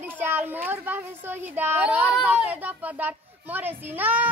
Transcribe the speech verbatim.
Di Salmor, Bahasa Hidar, Bahasa Dapat, Moresina.